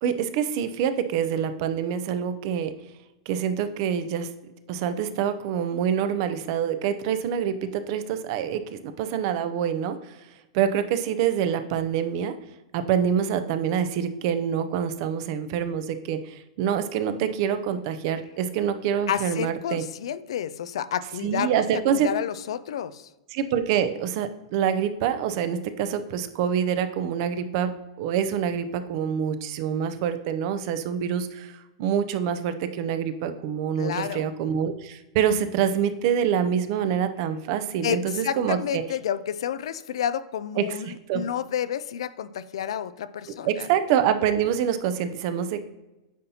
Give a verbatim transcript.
Oye, es que sí, fíjate que desde la pandemia es algo que que siento que ya es o sea, antes estaba como muy normalizado, de que: "Ay, traes una gripita, traes tos, ay, equis, no pasa nada, voy", ¿no? Pero creo que sí, desde la pandemia aprendimos a también a decir que no cuando estábamos enfermos, de que: "No, es que no te quiero contagiar, es que no quiero A ser enfermarte". conscientes, o sea, a Sí, a cuidarnos y ser a cuidar a conscientes. los otros. Sí, porque, o sea, la gripa, o sea, en este caso, pues, COVID era como una gripa, o es una gripa como muchísimo más fuerte, ¿no? O sea, es un virus mucho más fuerte que una gripa común, o un Claro. resfriado común, pero se transmite de la misma manera tan fácil. Entonces, como Exactamente, y que aunque sea un resfriado común, Exacto. no debes ir a contagiar a otra persona. Exacto, aprendimos y nos concientizamos de